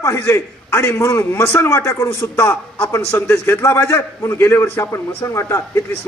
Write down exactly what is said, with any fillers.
पाहिजे आणि म्हणून मसनवाट्याकडून सुद्धा आपण संदेश घेतला पाहिजे. म्हणून गेल्या वर्षी आपण मसनवाटा इथली